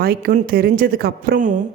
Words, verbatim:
வாய்க்குன்னு தெரிஞ்சதுக்கு அப்புறமும்